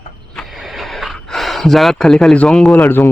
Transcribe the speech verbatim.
জায়গাত খালি খালি জঙ্গল আর জঙ্গল।